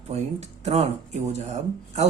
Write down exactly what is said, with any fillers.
Point ત્રણ એવો જવાબ આવશે।